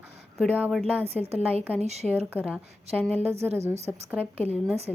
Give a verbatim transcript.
Video आवडला असेल तर लाईक आणि शेअर करा. चॅनलला जर अजून सबस्क्राईब केलेलं नसेल